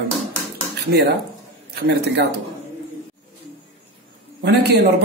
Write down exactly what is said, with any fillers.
خميره خميره الكاطو. وهنا كاين